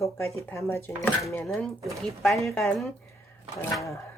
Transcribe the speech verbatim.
까지 담아주냐 하면은 여기 빨간 어,